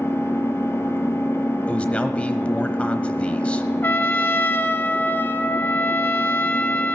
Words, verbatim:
It was now being borne onto these.